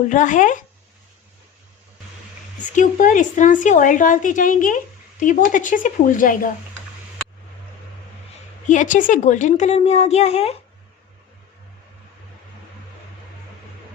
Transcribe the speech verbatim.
बोल रहा है। इसके ऊपर इस तरह से ऑयल डालते जाएंगे तो ये बहुत अच्छे से फूल जाएगा। ये अच्छे से गोल्डन कलर में आ गया है।